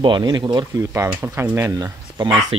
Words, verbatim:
บ่อนี้เนี่ยคุณโอ๊ตคือปลามันค่อนข้างแน่นนะประมาณสี่